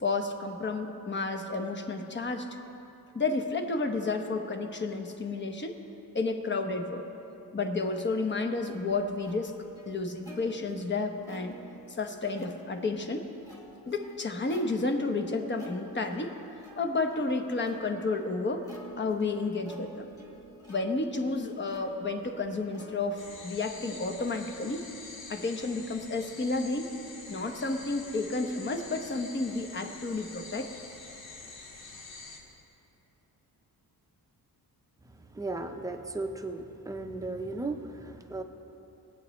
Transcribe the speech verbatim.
fast, compromised, emotional charged. They reflect our desire for connection and stimulation in a crowded world. But they also remind us what we risk losing patience, depth, and sustained attention. The challenge isn't to reject them entirely, uh, but to reclaim control over how we engage with them. When we choose uh, when to consume instead of reacting automatically, attention becomes a skill again, not something taken from us, but something we actively protect. Yeah, that's so true. And uh, you know, uh,